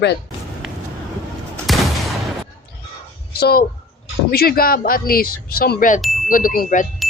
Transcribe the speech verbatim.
bread. So we should grab at least some bread, good looking bread.